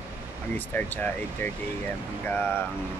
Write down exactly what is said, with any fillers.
Mag-start siya eight thirty a m hanggang